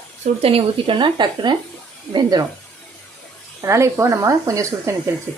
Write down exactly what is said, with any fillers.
சுடு தண்ணி ஊற்றிட்டோன்னா டக்குன்னு வெந்துடும். அதனால் இப்போது நம்ம கொஞ்சம் சுடு தண்ணி தெளிச்சுக்கலாம்.